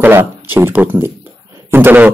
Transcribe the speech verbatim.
కొల చెదిరిపోతుంది. ఇంతలో